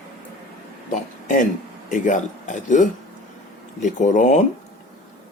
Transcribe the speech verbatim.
Donc n égale à deux, les colonnes